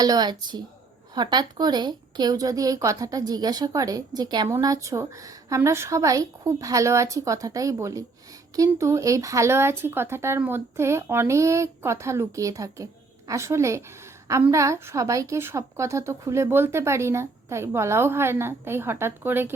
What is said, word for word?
ভালো আছি। হঠাৎ করে কেউ যদি এই কথাটা জিজ্ঞাসা করে যে কেমন আছো, আমরা সবাই খুব ভালো আছি কথাটাই বলি, কিন্তু এই ভালো আছি কথাটার মধ্যে অনেক কথা লুকিয়ে থাকে। আসলে আমরা সবাইকে সব কথা তো খুলে বলতে পারি না, তাই বলাও হয় না। তাই হঠাৎ করে